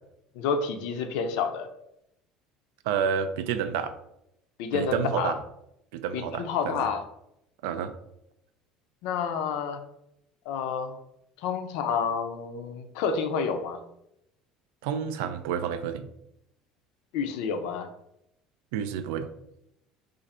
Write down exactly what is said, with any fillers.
你说体积是偏小的？呃，比电灯大，比电灯泡大，比灯泡大，比灯泡大。嗯哼。那呃，通常客厅会有吗？通常不会放在客厅。浴室有吗？浴室不会有。